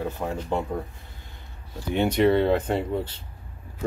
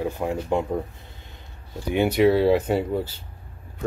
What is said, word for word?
to find a bumper. But the interior, I think, looks